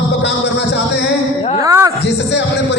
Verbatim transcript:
काम करना चाहते हैं जिससे अपने